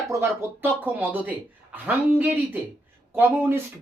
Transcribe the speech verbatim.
প্রকার প্রত্যক্ষ মদতে হাঙ্গেরিতে কমিউনিস্ট